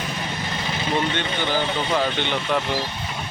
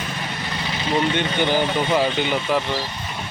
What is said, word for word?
मंदिर करा तो फाटीला तार